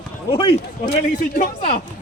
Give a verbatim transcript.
Uy, magaling si Josa.